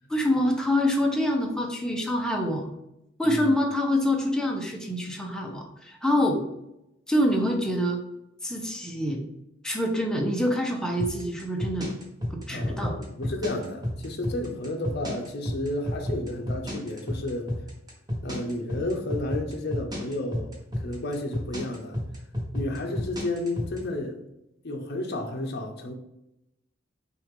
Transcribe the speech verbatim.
为什么他会说这样的话去伤害我？为什么他会做出这样的事情去伤害我？然后就你会觉得自己是不是真的，你就开始怀疑自己是不是真的不值当。呃、不是这样的，其实这个朋友的话，其实还是有一个很大区别，就是，呃，女人和男人之间的朋友可能关系是不一样的。女孩子之间真的有很少很少成